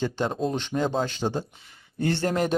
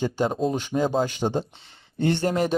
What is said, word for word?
hareketler oluşmaya başladı. İzlemeye